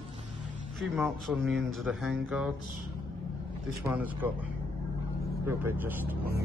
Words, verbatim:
A few marks on the ends of the hand guards. This one has got a little bit just on the